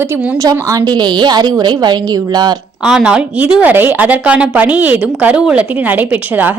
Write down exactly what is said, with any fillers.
இருபத்தி மூன்றாம் ஆண்டிலேயே அறிவுரை வழங்கியுள்ளார். ஆனால் இதுவரை அதற்கான பணி ஏதும் கருவூலத்தில் நடைபெற்றதாக